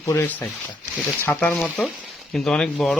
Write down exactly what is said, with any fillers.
উপরের সাইডটা এটা ছাতার মতো কিন্তু অনেক বড়।